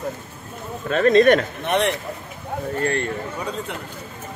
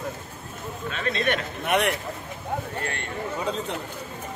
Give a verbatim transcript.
రవి నీదేనా? నాదే.